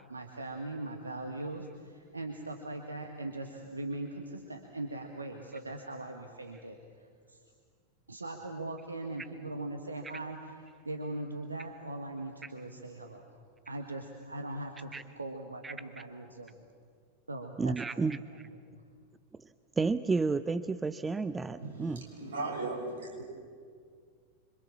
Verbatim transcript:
my family, my values, and stuff like that, and just remain consistent in that way. So that's how I would figure it. So I could walk in and people want to say hi, they don't want to do that, all I need to do is say hello. I just, I don't have to go over what everybody is doing. So, no. Thank you. Thank you for sharing that. Mm.